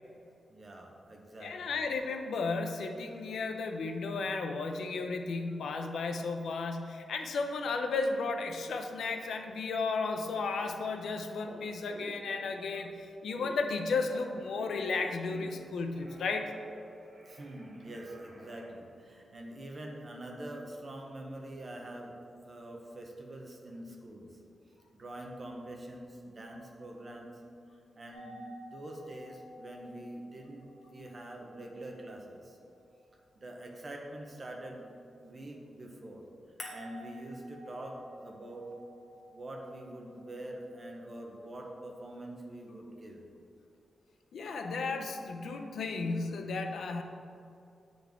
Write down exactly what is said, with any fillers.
Yeah, And exactly. I remember sitting near the window and watching everything pass by so fast. And someone always brought extra snacks, and we all also asked for just one piece again and again. Even the teachers look more relaxed during school trips, right? Hmm, yes, exactly. And even another strong memory I have uh, of festivals in schools, drawing competitions, dance programs, and those days when we didn't e- have regular classes. The excitement started week before, and we used to talk about what we would wear and or what performance we would give. Yeah, that's the two things that I